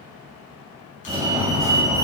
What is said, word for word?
(no speech)